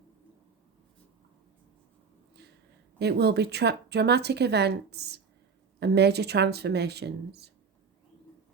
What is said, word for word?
It will be tra- dramatic events and major transformations.